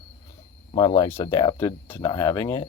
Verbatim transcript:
my life's adapted to not having it.